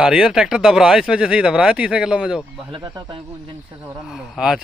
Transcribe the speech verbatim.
यार ट्रैक्टर दब रहा है, इस वजह से ही दब रहा है तीसरे किलो में जो हल्का सा कहीं इंजन से हो रहा है।